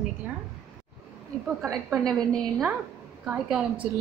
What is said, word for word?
பண்ணிக்கலாம். இப்போ கலெக்ட் பண்ண வெண்ணெயெல்லாம் காய்க்க ஆரம்பிச்சிடலாம்.